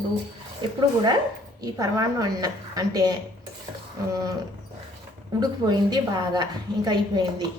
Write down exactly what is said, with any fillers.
ఎప్పుడు కూడా ఈ పరమాన్నం అంటే ఉడికిపోయింది బాగా ఇంకా అయిపోయింది